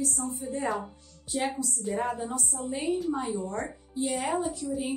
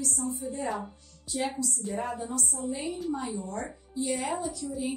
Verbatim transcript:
Constituição Federal, que é considerada a nossa lei maior e é ela que orienta